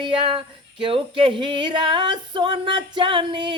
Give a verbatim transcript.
केहू के हीरा सोना चानी